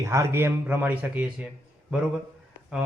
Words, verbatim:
હાર ગેમ રમાડી શકીએ છીએ, બરાબર.